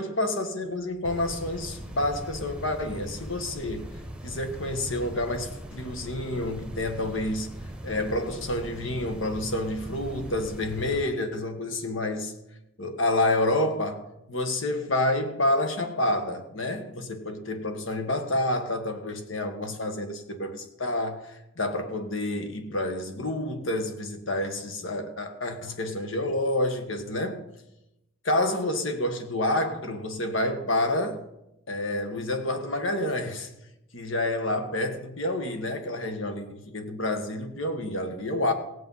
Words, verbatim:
Vou passar assim algumas informações básicas sobre Bahia. Se você quiser conhecer um lugar mais friozinho, que tenha talvez é, produção de vinho, produção de frutas vermelhas, uma coisa assim mais a lá Europa, você vai para a Chapada, né? Você pode ter produção de batata, talvez tenha algumas fazendas que dê para visitar, dá para poder ir para as grutas, visitar esses, a- a- as questões geológicas, né? Caso você goste do agro, você vai para é, Luiz Eduardo Magalhães, que já é lá perto do Piauí, né? Aquela região ali que fica entre Brasília e o Piauí. Ali é o agro.